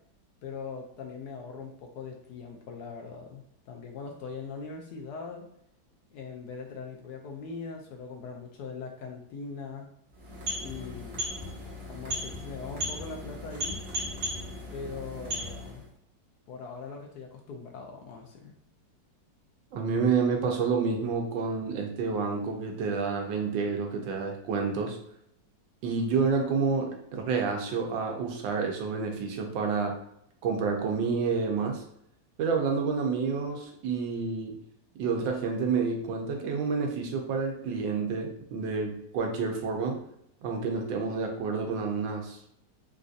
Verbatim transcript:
pero también me ahorro un poco de tiempo, la verdad. También cuando estoy en la universidad, en vez de traer mi propia comida, suelo comprar mucho de la cantina y como que me va un poco la plata ahí, pero por ahora es lo que estoy acostumbrado, vamos a decir. A mí me, me pasó lo mismo con este banco que te da veinte euros, que te da descuentos. Y yo era como reacio a usar esos beneficios para comprar comida y demás. Pero hablando con amigos y, y otra gente me di cuenta que es un beneficio para el cliente de cualquier forma, aunque no estemos de acuerdo con algunas